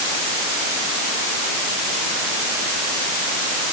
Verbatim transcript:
(no speech)